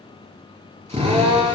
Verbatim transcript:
(no speech)